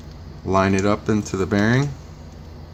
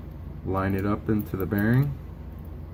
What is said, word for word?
line it up into the bearing.